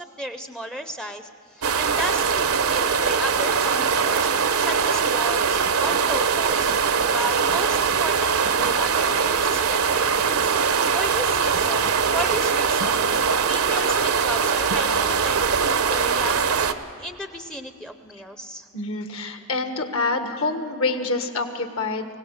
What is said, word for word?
of their smaller size and thus competed with other furnitures such as walls or sofas, while most importantly, modern for this season, for this reason, females may clubs are highly intended in the vicinity of males. Mhm. And to add, home ranges occupied